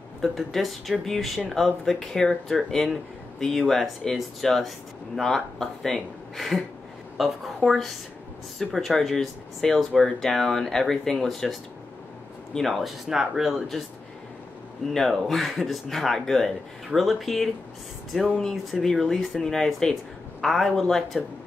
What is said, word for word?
But the distribution of the character in the U S is just not a thing. Of course, Superchargers sales were down. Everything was just, you know, it's just not real, just, no, just not good. Thrillipede still needs to be released in the United States. I would like to